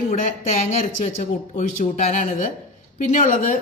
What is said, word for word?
കൂടെ തേങ്ങ അരച്ച് വെച്ച ഒഴിച്ചു കൂട്ടാനാണിത്. പിന്നെ ഉള്ളത്